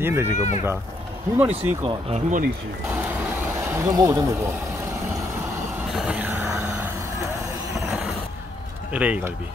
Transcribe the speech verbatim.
있는데 지금 뭔가 불만 있으니까 어. 불만이지. 이거 먹어도 된다 이거. 엘에이 갈비.